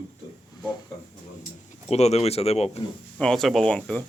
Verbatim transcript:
Бабка головна. Куди дивися, де бабка? Ну. А, оце болванка, так? Да?